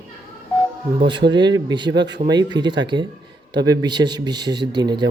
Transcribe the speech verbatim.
বছরের বেশিরভাগ সময়ই ফ্রি থাকে, তবে বিশেষ বিশেষ দিনে যেমন